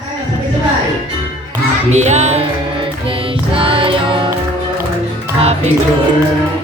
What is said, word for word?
Happy birthday sa'yo. Happy birthday.